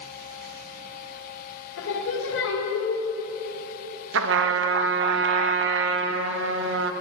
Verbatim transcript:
(no speech)